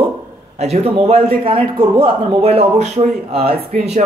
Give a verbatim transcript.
যেহেতু মোবাইল দিয়ে কানেক্ট করব, আপনার মোবাইলে অবশ্যই স্ক্রিন শেয়ার